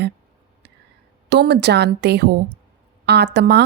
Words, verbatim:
तुम जानते हो आत्मा